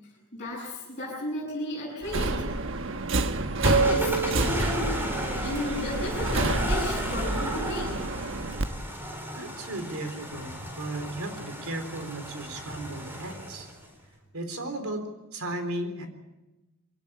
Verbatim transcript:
That's definitely a treat. It's and a difficult dish to make. It's so difficult, but you have to be careful not to scramble eggs. It's all about timing